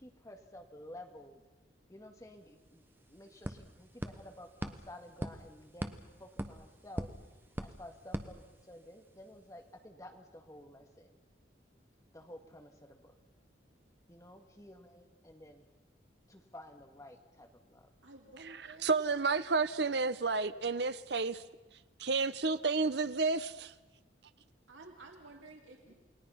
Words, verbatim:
keep herself level. You know what I'm saying? Make sure she keep her head above solid ground and then focus on herself as far as self-love is concerned. Then, then it was like, I think that was the whole lesson, the whole premise of the book. You know, healing and then to find the right type of love. I wonder. So then my question is like, in this case, can two things exist? I'm, I'm wondering if